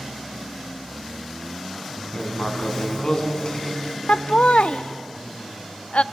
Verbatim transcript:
Marco Vencoso. A boy!